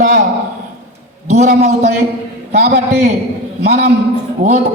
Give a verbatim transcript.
దూరం అవుతాయి. కాబట్టి మనం ఓటు